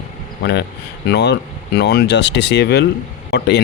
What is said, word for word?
মানে নন জাস্টিসিয়েবল, নট